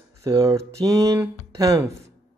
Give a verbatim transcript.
thirteen tenth